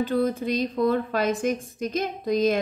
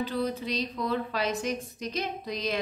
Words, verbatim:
To three four five six, ठीक है। तो ये